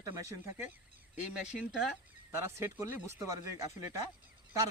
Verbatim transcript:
একটা মেশিন থাকে, এই মেশিনটা তারা সেট করলে বুঝতে পারে যে আসলে এটা